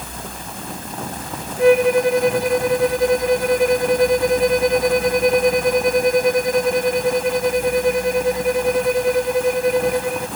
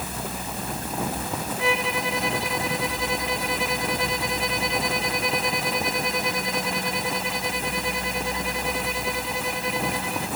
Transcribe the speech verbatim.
(no speech)